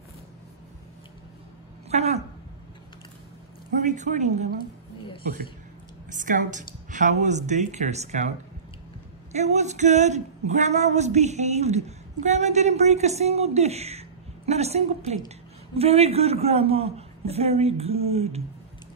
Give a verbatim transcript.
Grandma, we're recording, Grandma. Yes. Okay. Scout, how was daycare, Scout? It was good. Grandma was behaved. Grandma didn't break a single dish. Not a single plate. Very good, Grandma. Very good.